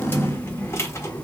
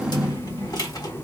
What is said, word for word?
(no speech)